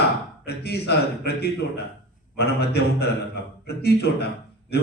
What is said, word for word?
ప్రతిసారి ప్రతి చోట మన మధ్య ఉంటుంది అన్నట్టు. ప్రతి చోట